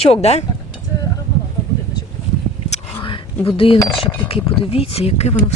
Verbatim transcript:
так? Да? Це будиночок. Будиночок такий, подивіться, яке воно